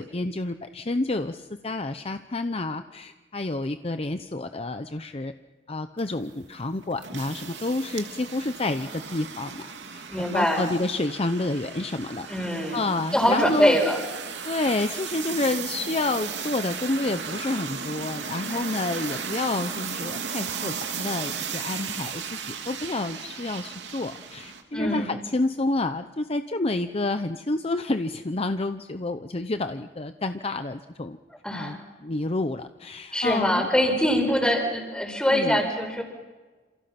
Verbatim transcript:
边就是本身就有私家的沙滩呐，它有一个连锁的就是，呃，各种场馆呐，什么都是几乎是在一个地方嘛。呃，包括明白。那个水上乐园什么的。嗯，啊，做好然后准备了。对，其实就是需要做的攻略不是很多，然后呢，也不要就是说太复杂的一些安排，自己都不要需要去做。其实它很嗯。轻松啊，就在这么一个很轻松的旅行当中，结果我就遇到一个尴尬的这种，啊，啊。迷路了。哦，是吗？可以进一步地，呃，说一下，嗯。就是